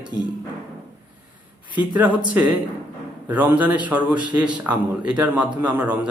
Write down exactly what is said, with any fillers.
কি? ফিতরা হচ্ছে রমজানের সর্বশেষ আমল, এটার মাধ্যমে আমরা রমজান